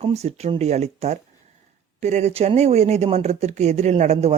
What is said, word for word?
சிற்றுண்டி அளித்தார். பிறகு சென்னை உயர்நீதிமன்றத்திற்கு எதிரில் நடந்து